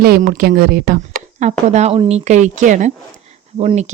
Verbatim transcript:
അല്ലേ മുറിക്കാൻ കയറി കേട്ടോ. അപ്പോൾ അതാ ഉണ്ണി കഴിക്കുകയാണ്. അപ്പോൾ ഉണ്ണിക്ക്